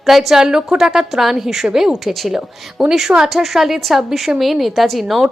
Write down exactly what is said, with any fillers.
প্রায় চার লক্ষ টাকা ত্রাণ হিসেবে উঠেছিল। উনিশশো আঠাশ সালের ছাব্বিশে মে নেতাজি নর্থ